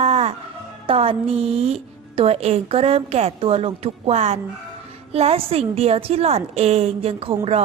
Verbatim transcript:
ตอนนี้ตัวเองก็เริ่มแก่ตัวลงทุกวันและสิ่งเดียวที่หล่อนเองยังคงรอ